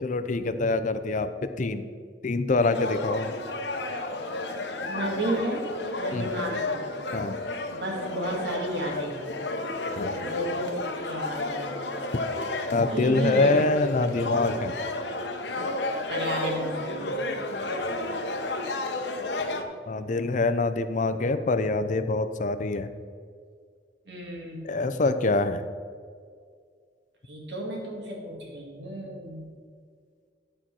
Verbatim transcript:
चलो ठीक है, दया कर दिया आप पे। तीन तीन तो हरा के दिखाओ। नदी है, हम्म, हाँ बस बहुत सारी यादें। ना दिल है ना दिमाग है। ना दिल है ना दिमाग है, पर यादें बहुत सारी है। हम्म, ऐसा क्या है? वही तो मैं तुमसे पूछ रही हूँ।